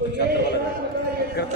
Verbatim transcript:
पचहत्तर वाला